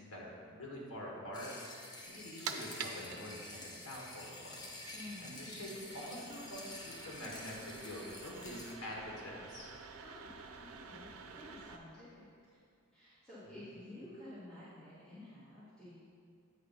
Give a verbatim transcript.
got really far apart, you can easily recover the one that's out for a while. And this shape also helps keep the magnetic field focused at the tips. Scientific. So, if you cut a magnet in half, do